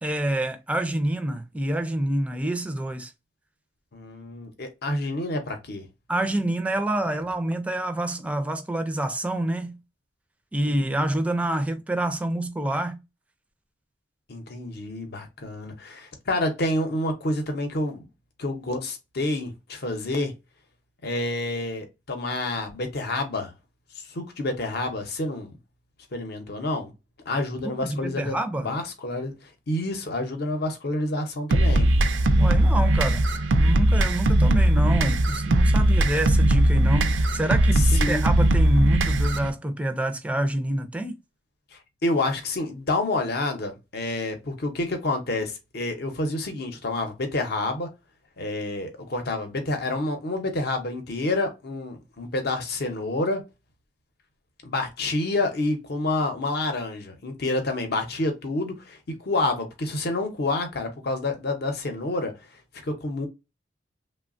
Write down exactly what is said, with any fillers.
É arginina e arginina, esses dois. Hum, é- arginina é pra quê? A arginina, ela, ela aumenta a, vas- a vascularização, né? E ajuda na recuperação muscular. Entendi, bacana. Cara, tem uma coisa também que eu, que eu gostei de fazer, é tomar beterraba, suco de beterraba. Você não experimentou, não? Ajuda na Suco de vascularização. beterraba? Vascular... Isso, ajuda na vascularização também. Ué, não, cara. Nunca, eu nunca tomei, não. Eu não sabia dessa dica aí, não. Será que Sim, beterraba tem muito do- das propriedades que a arginina tem? eu acho que sim. Dá uma olhada, é, porque o que que acontece? É, eu fazia o seguinte, eu tomava beterraba, é, eu cortava beterraba, era uma, uma beterraba inteira, um, um pedaço de cenoura, batia e com uma, uma laranja inteira também, batia tudo e coava, porque se você não coar, cara, por causa da, da, da cenoura, fica com